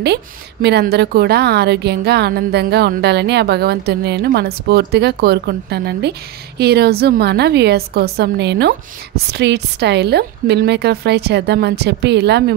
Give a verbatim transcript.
మీరందరూ కూడా ఆరోగ్యంగా ఆనందంగా ఉండాలని ఆ భగవంతుని నేను మనస్ఫూర్తిగా కోరుకుంటున్నానండి. ఈరోజు మన వ్యూయర్స్ కోసం నేను street style meal maker fry చేద్దామని చెప్పి ఇలా